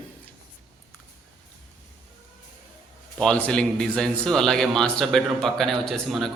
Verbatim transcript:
Fall ceiling designs. అలాగే master bedroom పక్కనే వచ్చేసి మనకు